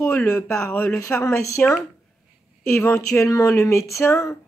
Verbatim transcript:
par le pharmacien, éventuellement le médecin,